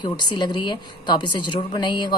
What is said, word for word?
Cute सी लग रही है, तो आप इसे जरूर बनाइएगा।